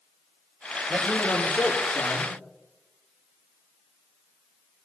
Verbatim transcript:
Wat wil je dan de volk zijn?